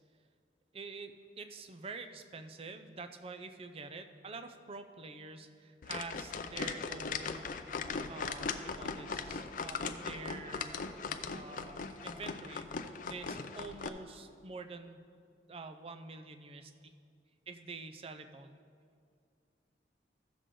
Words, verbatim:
It, it's very expensive. That's why if you get it, a lot of pro players has their own uh, what do you call this? Uh, in their uh, inventory is almost more than uh, one million U S D if they sell it all.